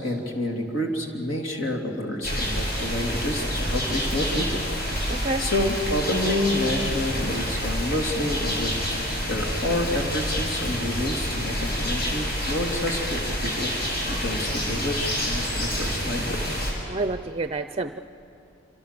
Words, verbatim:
and community groups may share alerts in multiple languages to help reach more people. Okay. So, while the main national focus on mostly English, there are efforts in some regions to make information more accessible to people who don't speak English as their first language. Well, I love to hear that. So